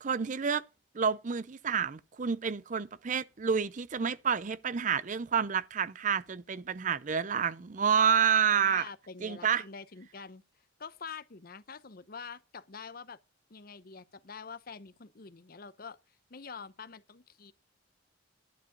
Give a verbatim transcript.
คนที่เลือกลบมือที่สามคุณเป็นคนประเภทลุยที่จะไม่ปล่อยให้ปัญหาเรื่องความรักค้างคาจนเป็นปัญหาเรื้อรังง้ออ่าเป็นจริงปะไงล่ะถึงใดถึงกันก็ฟาดอยู่นะถ้าสมมติว่าจับได้ว่าแบบยังไงเดียจับได้ว่าแฟนมีคนอื่นอย่างเงี้ยเราก็ไม่ยอมป้ามันต้องคิด